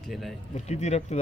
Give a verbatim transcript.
आहे. किती रक्त